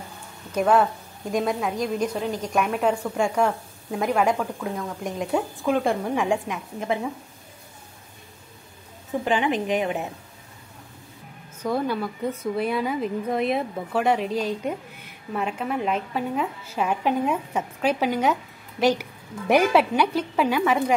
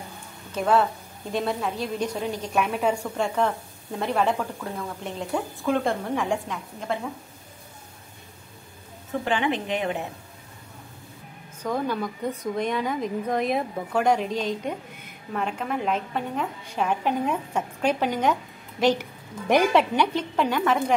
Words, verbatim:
ஓகேவா? இதே மாதிரி நிறைய வீடியோஸ் வரும். இன்றைக்கி கிளைமேட் வேறு சூப்பராக இருக்கா? இந்த மாதிரி வடை போட்டு கொடுங்க உங்கள் பிள்ளைங்களுக்கு. ஸ்கூல் விட்டு வரும்போது நல்ல ஸ்நாக்ஸ். இங்கே பாருங்கள், சூப்பரான வெங்காய வடை. ஸோ நமக்கு சுவையான வெங்காய பக்கோடா ரெடி ஆகிட்டு, மறக்காமல் லைக் பண்ணுங்கள், ஷேர் பண்ணுங்கள், சப்ஸ்கிரைப் பண்ணுங்கள். வெயிட் பெல் பட்டனை கிளிக் பண்ண மறந்துடாதீங்க.